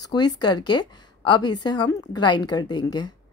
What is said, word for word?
Squeeze करके अब इसे हम ग्राइंड कर देंगे।